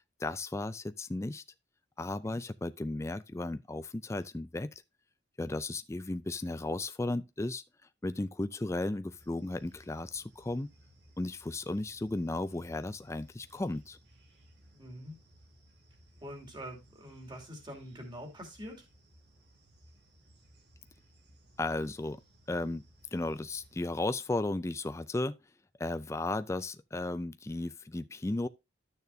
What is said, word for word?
Das war es jetzt nicht, aber ich habe halt gemerkt über einen Aufenthalt hinweg, ja, dass es irgendwie ein bisschen herausfordernd ist, mit den kulturellen Geflogenheiten klarzukommen, und ich wusste auch nicht so genau, woher das eigentlich kommt. Mhm. Und, äh, ähm, was ist dann genau passiert? Also, ähm, genau, das die Herausforderung, die ich so hatte, äh, war, dass, ähm, die Filipino